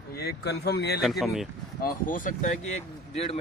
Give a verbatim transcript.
ये कंफर्म नहीं है, लेकिन नहीं है। आ, हो सकता है कि एक डेढ़